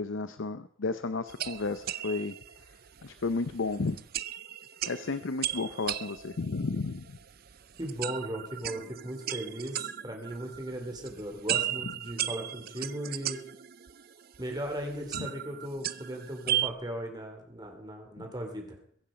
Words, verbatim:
Nessa, dessa nossa conversa. Foi, acho que foi muito bom. É sempre muito bom falar com você. Que bom, João, que bom. Eu fico muito feliz. Para mim é muito engrandecedor. Gosto muito de falar contigo e melhor ainda de saber que eu estou podendo ter um bom papel aí na, na, na, na tua vida.